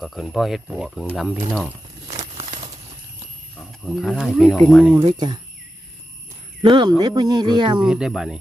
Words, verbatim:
ก็ขึ้นพ่อเฮ็ดปวกผึ่งดำพี่น้องผึ่งขาลายพี่น้องมาเลยจ้ะเริ่มได้พ่อใหญ่เลี้ยมเฮ็ดได้บ่นี่